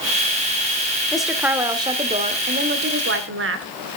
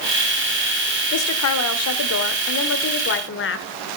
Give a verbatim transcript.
Mister Carlyle shut the door, and then looked at his wife and laughed.